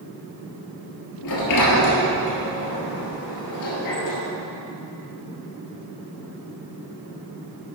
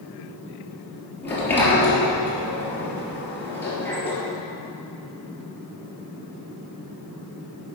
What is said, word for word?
(no speech)